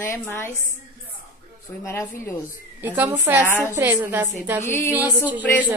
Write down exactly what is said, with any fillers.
É, mas foi maravilhoso. E As como foi a surpresa da, da Vivi? Uma surpresa